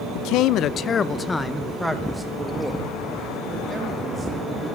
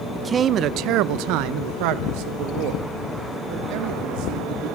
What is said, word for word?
came at a terrible time in the progress of the war.